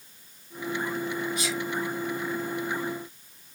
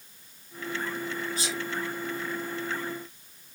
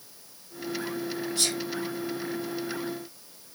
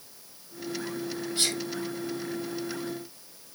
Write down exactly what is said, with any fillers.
(no speech)